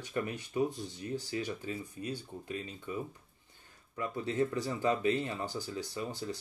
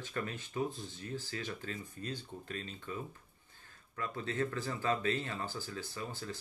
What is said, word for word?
praticamente todos os dias, seja treino físico ou treino em campo, para poder representar bem a nossa seleção, a seleção